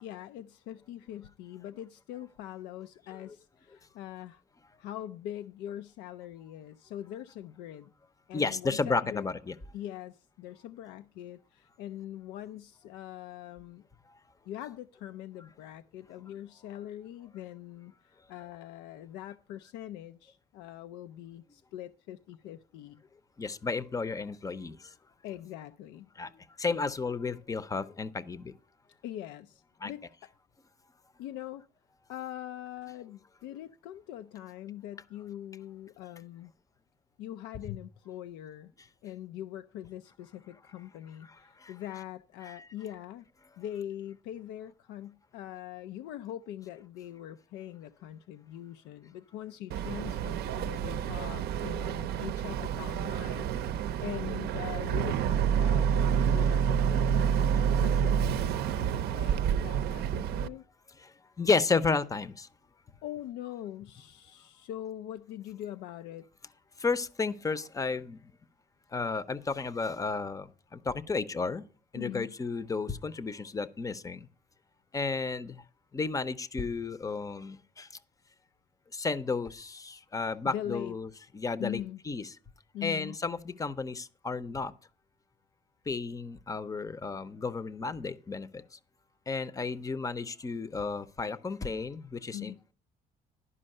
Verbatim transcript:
Yeah, it's fifty-fifty, but it still follows as uh, how big your salary is. So there's a grid. And Yes, there's once a that bracket about grid, it. Yeah. yes, there's a bracket. And once um, you have determined the bracket of your salary, then uh, that percentage uh, will be split fifty-fifty. Yes, by employer and employees. Exactly. Okay. Same as well with PhilHealth and Pag-ibig. Yes. But Okay. you know, uh, did it come to a time that you um, you had an employer and you work for this specific company that uh, yeah, they pay their con uh, you were hoping that they were paying the contribution, but once you transfer to the job, you check account line and uh, they didn't have your contribution included. Has that happened to you? Yes, several times. Oh no. So what did you do about it? First thing first, I uh, I'm talking about uh, I'm talking to H R in regard Mm-hmm. to those contributions that missing, and they managed to um, send those uh, back The late. those yeah the late Mm-hmm. fees, Mm-hmm. and some of the companies are not paying our um, government mandate benefits, and I do manage to uh, file a complaint, which is in